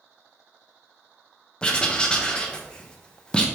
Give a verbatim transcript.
(no speech)